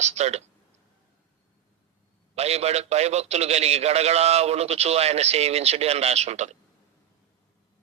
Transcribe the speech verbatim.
చేస్తాడు. భయభడ భయభక్తులు కలిగి గడగడా వణుకుచూ ఆయన సేవించుడి అని రాసి ఉంటది.